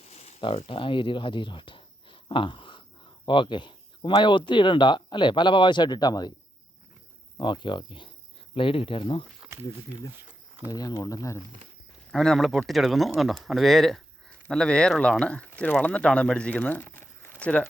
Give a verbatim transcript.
താഴോട്ട് ആ ഏരിയ ഹരിയിലോട്ട് ആ ഓക്കെ. കുമ്മായം ഒത്തിരി ഇടണ്ട അല്ലേ, പല പ്രാവശ്യമായിട്ട് ഇട്ടാൽ മതി. Okay okay. ബ്ലേഡ് കിട്ടിയായിരുന്നോ? കിട്ടിയില്ല, അത് ഞാൻ കൊണ്ടുവന്നായിരുന്നു. അവനെ നമ്മൾ പൊട്ടിച്ചെടുക്കുന്നു. കണ്ടോ, അവിടെ വേര് നല്ല വേരുള്ളതാണ്. ഇച്ചിരി വളർന്നിട്ടാണ് മേടിച്ചിരിക്കുന്നത്. ഇച്ചിരി